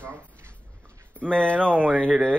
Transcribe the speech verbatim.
Man, I don't want to hear that.